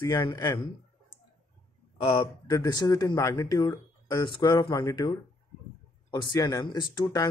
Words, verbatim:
C and M, uh, the distance between magnitude, uh, square of magnitude of C and M is two times